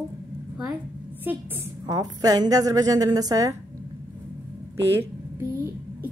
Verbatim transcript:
five, six. Aferin. İndi Azərbaycan dilində sayaq. bir, bir,